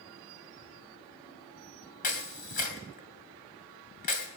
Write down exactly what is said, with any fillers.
(no speech)